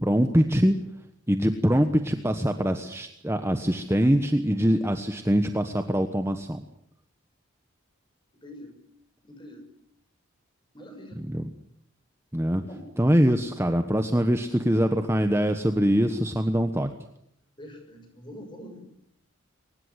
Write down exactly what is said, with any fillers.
prompt, e de prompt passar para assistente, e de assistente passar para automação. Entendi. Entendi. Maravilha. Entendeu? Né? Então é isso, cara. A próxima vez que tu quiser trocar uma ideia sobre isso, só me dá um toque.